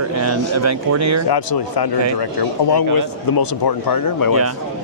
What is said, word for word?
And event coordinator? Absolutely, founder okay. and director, along with it. the most important partner, my wife. Yeah.